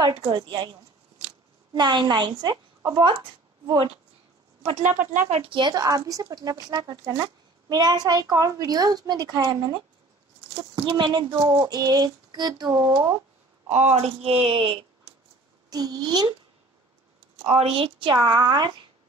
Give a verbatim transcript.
Cut कर दिया यूँ लाइन लाइन से, और बहुत वो पतला पतला कट किया है, तो आप भी इसे पतला पतला कट करना। मेरा ऐसा एक और वीडियो है उसमें दिखाया है मैंने। तो ये मैंने दो, एक दो और ये तीन और ये चार